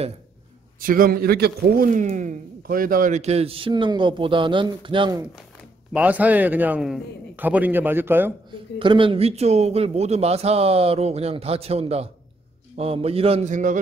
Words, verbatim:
지금 이렇게 고운 거에다가 이렇게 심는 것보다는 그냥 마사에 그냥 네네. 가버린 게 맞을까요? 네, 그러면 위쪽을 모두 마사로 그냥 다 채운다. 어, 뭐 이런 생각을